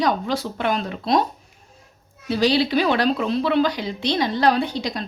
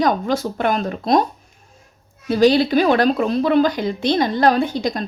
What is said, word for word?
அவ்வளோ சூப்பராக வந்து இருக்கும். இந்த வெயிலுக்குமே உடம்புக்கு ரொம்ப ரொம்ப ஹெல்த்தி, நல்லா வந்து ஹீட்டை கண்ட்ரோல்